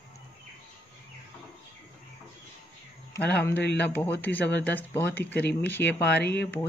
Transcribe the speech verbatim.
अल्हम्दुलिल्लाह बहुत ही ज़बरदस्त, बहुत ही करीमी शेप आ रही है। बहुत